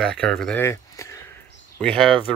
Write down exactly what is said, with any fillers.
Back over there, we have the